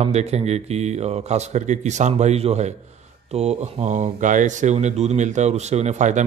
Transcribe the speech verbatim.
हम देखेंगे कि खास करके किसान भाई जो है तो गाय से उन्हें दूध मिलता है और उससे उन्हें फ़ायदा